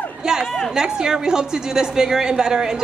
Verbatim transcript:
Yes, next year we hope to do this bigger and better and